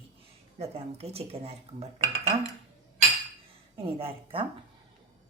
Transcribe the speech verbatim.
ഇതൊക്കെ നമുക്ക് ചിക്കൻ അരക്കുമ്പോൾ ഇട്ട് കൊടുക്കാം. ഇനി ഇത് അരക്കാം.